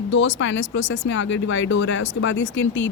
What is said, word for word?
दो spinous process में आगे डिवाइड हो रहा है। उसके बाद इसके इंटीरियर